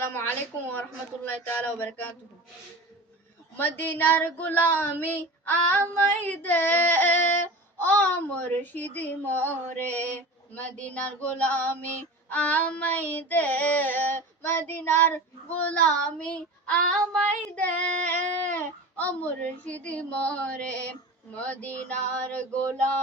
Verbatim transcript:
আসসালামু আলাইকুম ওয়া রাহমাতুল্লাহি তাআলা ওয়া বারাকাতুহু। মদিনার গোলামি আমায় দে ও মুর্শিদ মোরে, মদিনার গোলামি আমায় দে, মদিনার গোলামি আমায় দে ও মুর্শিদ মোরে, মদিনার গোলামি